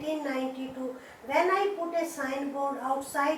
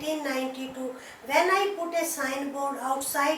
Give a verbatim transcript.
eighteen ninety-two, when I put a signboard outside